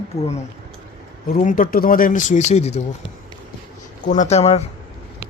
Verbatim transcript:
পুরনো রুম টট্টো তোমাদের এমনি শুয়ে শুয়ে দিয়ে দেবো। কোনাতে আমার